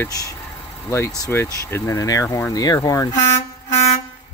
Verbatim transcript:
switch, light switch, and then an air horn. The air horn